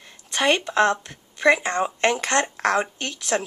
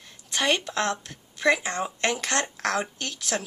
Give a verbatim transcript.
Type up, print out, and cut out each sentence